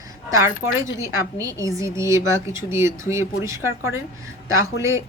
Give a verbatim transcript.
তারপরে যদি আপনি ইজি দিয়ে বা কিছু দিয়ে ধুয়ে পরিষ্কার করেন তাহলে